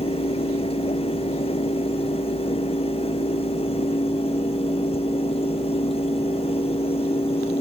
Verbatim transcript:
(no speech)